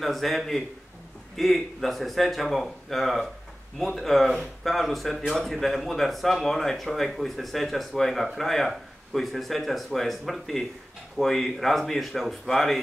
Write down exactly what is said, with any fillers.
na zemlji i da se sećamo, uh, mud, uh, kažu sveti oci da je mudar samo onaj čovjek koji se seća svojega kraja, koji se seća svoje smrti, koji razmišlja u stvari